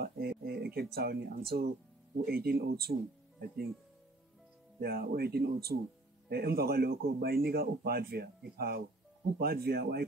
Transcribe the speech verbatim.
eCape Town until eighteen oh two, I think. Yeah, eighteen oh two. Emva kwalokho bayinika uBadvia ipower. uBadvia